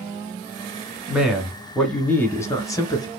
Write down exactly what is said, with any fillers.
Man, what you need is not sympathy.